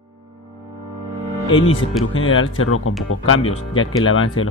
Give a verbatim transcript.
En Niceperú General cerró con pocos cambios, ya que el avance de los